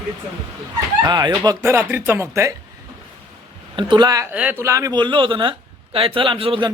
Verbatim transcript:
हा ह्यो फक्त रात्रीच चमकताय. आणि तुला ए तुला आम्ही बोललो होतो ना काय, चल आमच्यासोबत